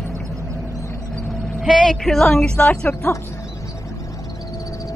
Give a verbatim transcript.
Hey, kırlangıçlar çok tatlı.